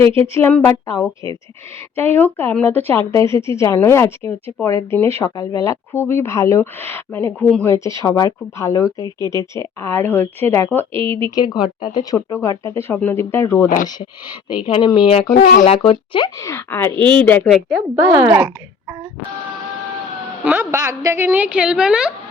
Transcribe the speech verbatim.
রেখেছিলাম বাট তাও খেয়েছে। যাই হোক আমরা তো চাকদা এসেছি জানোই, আজকে হচ্ছে পরের দিনে সকালবেলা খুবই ভালো মানে ঘুম হয়েছে সবার, খুব ভালো কেটেছে। আর হচ্ছে দেখো এই দিকের ঘরটাতে ছোট্ট ঘরটাতে স্বপ্নদীপদার রোদ আসে, তো এখানে মেয়ে এখন খেলা করছে। আর এই দেখো একটা বাঘ, মা বাঘটাকে নিয়ে খেলবে না?